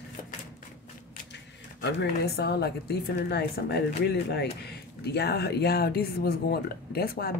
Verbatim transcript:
I'm hearing that song like a thief in the night. Somebody really like, y'all, y'all, this is what's going on. That's why